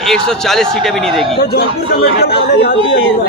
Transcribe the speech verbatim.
एक सौ चालीस सीटें भी नहीं देगी।